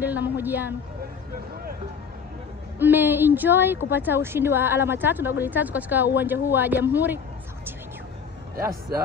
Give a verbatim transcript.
na mahojiano. Mmeenjoy kupata ushindi wa alama tatu na goli tatu katika uwanja huu wa Jamhuri? Yes.